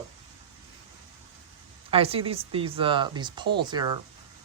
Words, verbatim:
I see these these uh, these poles here